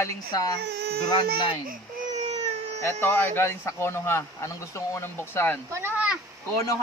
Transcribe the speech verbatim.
galing sa Durand Line. Ito ay galing sa Konoha. Anong gusto mong unang buksan? Konoha. Konoha.